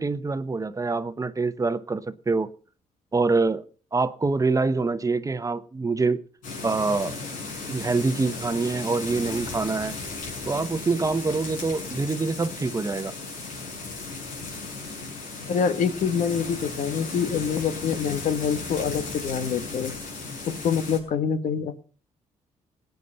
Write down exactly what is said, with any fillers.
Test develop हो जाता है, आप अपना टेस्ट डेवलप कर सकते हो। और आपको रियलाइज होना चाहिए कि हाँ मुझे हेल्दी चीज़ खानी है और ये नहीं खाना है। तो आप उसमें काम करोगे तो धीरे धीरे सब ठीक हो जाएगा। पर यार एक चीज़ मैंने ये भी देखा है ना कि लोग अपने मेंटल हेल्थ को अलग से ध्यान देते हैं। तो, तो मतलब कहीं ना कहीं